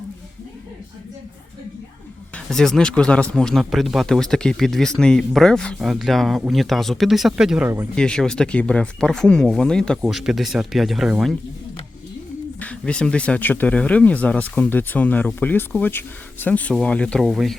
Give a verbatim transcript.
Зі знижкою зараз можна придбати ось такий підвісний брев для унітазу п'ятдесят п'ять гривень. Є ще ось такий брев парфумований, також п'ятдесят п'ять гривень. вісімдесят чотири гривні зараз кондиціонер-ополіскувач Сенсуа літровий.